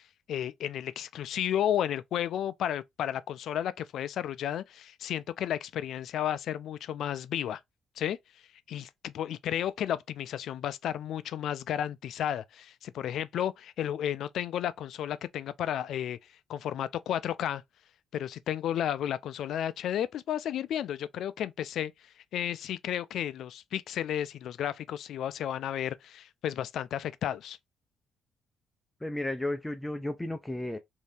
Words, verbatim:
eh, en el exclusivo o en el juego para, para la consola a la que fue desarrollada, siento que la experiencia va a ser mucho más viva, ¿sí? Y, que po- y creo que la optimización va a estar mucho más garantizada. Si, por ejemplo, el- eh, no tengo la consola que tenga para eh, con formato cuatro K, pero si tengo la, la consola de H D, pues voy a seguir viendo. Yo creo que en P C eh, sí creo que los píxeles y los gráficos sí va- se van a ver pues bastante afectados. Pues mira, yo, yo, yo, yo opino que